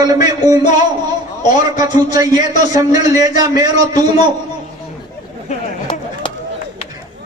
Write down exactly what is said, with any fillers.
में उमो और कछु चाहिए तो समझ ले जा मेरो तुमो।